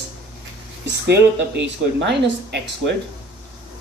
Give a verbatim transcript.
square root of a squared minus x squared